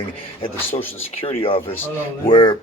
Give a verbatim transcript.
at the Social Security office where